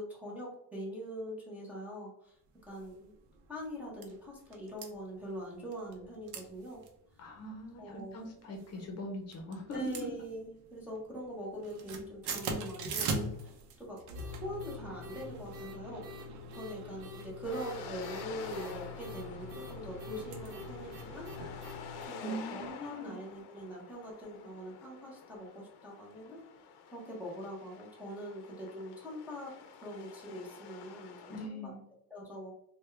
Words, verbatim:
저녁 메뉴 중에서요. 약간 빵이라든지 파스타 이런 거는 별로 안 좋아하는 편이거든요. 아 어 혈당 스파이크의 주범이죠. 네. 그래서 그런 거 먹으면 괜히 좀 당도 많이 오르고 또 막 소화도 잘 안 되는 것 같아서요. 저는 약간 이제 그런 메뉴를 먹게 되면 쪼끔 더 조심하는 편이지만 음. 더 허락은 안 했는데 그냥 남편 같은 경우는 빵 파스타 먹고 싶다고 하면은 그렇게 먹으라고 하고 저는 근데 좀 찬밥 그런 게 집에 있으면은 좀 찬밥 네. 데펴서